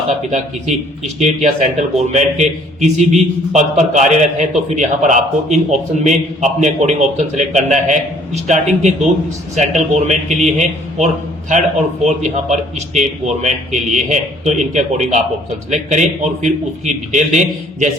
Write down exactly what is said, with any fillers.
माता पिता किसी स्टेट या सेंट्रल गवर्नमेंट के किसी भी पद पर कार्यरत हैं तो फिर यहाँ पर आपको इन ऑप्शन में अपने अकॉर्डिंग ऑप्शन सेलेक्ट करना है। स्टार्टिंग के दो सेंट्रल गवर्नमेंट के लिए हैं और थर्ड और फोर्थ यहाँ पर स्टेट गवर्नमेंट के लिए है, तो इनके अकॉर्डिंग आप ऑप्शन सेलेक्ट करें और फिर उसकी डिटेल दें। जैसे